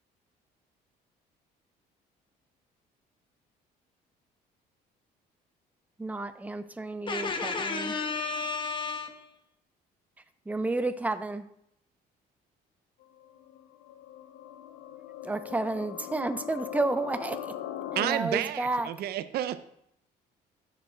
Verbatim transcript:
Not answering you, Kevin. You're muted, Kevin. Or Kevin had to go away. I'm back. back. Okay.